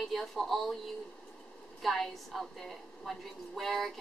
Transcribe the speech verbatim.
Idea for all you guys out there wondering where can